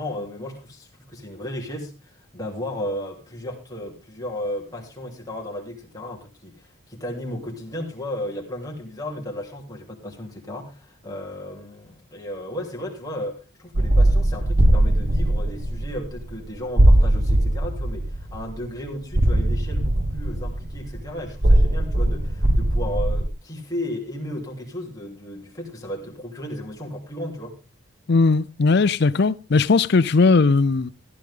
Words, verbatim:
Mais moi, je trouve, je trouve que c'est une vraie richesse d'avoir euh, plusieurs, plusieurs euh, passions, et cetera dans la vie, et cetera. Un truc qui, qui t'anime au quotidien, tu vois. Il y a plein de gens qui me disent « Ah, mais t'as de la chance, moi, j'ai pas de passion, et cetera » euh, Et euh, ouais, c'est vrai, tu vois, je trouve que les passions, c'est un truc qui permet de vivre des sujets, euh, peut-être que des gens partagent aussi, et cetera. Tu vois, mais à un degré au-dessus, tu vois, à une échelle beaucoup plus impliquée, et cetera. Et je trouve ça génial, tu vois, de, de pouvoir euh, kiffer et aimer autant quelque chose de, de, du fait que ça va te procurer des émotions encore plus grandes, tu vois. Hmm. Ouais, je suis d'accord. Mais je pense que tu vois, euh,